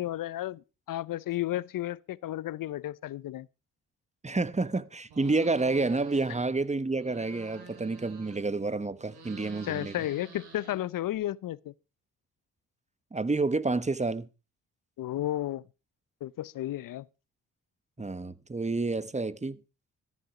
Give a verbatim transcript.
हो रहा है यार, आप ऐसे यूएस यूएस के कवर करके बैठे हो सारी जगह। इंडिया का रह गया ना, अब यहाँ आ गए तो इंडिया का रह गया, अब पता नहीं कब मिलेगा दोबारा मौका इंडिया में अच्छा घूमने ऐसा का। है क्या? कितने सालों से हो यूएस में से? अभी हो गए पाँच छह साल। ओ, फिर तो सही है यार। हाँ तो ये ऐसा है कि